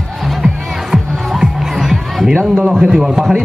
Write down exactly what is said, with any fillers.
Mirando el objetivo al pajarito.